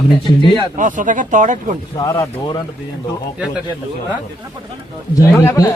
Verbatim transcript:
door అంటే